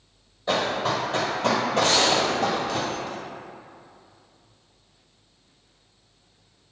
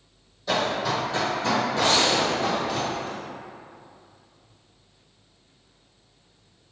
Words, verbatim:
(no speech)